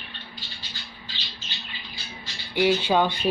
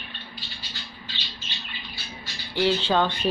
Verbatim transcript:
एक शॉक से